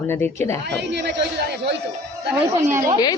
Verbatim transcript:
আপনাদেরকে দেখাবো।